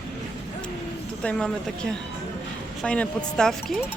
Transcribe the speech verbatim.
Tutaj mamy takie fajne podstawki.